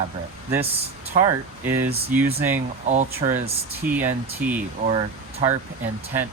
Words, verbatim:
fabric. This tarp is using Ultra's T N T, or tarp and tent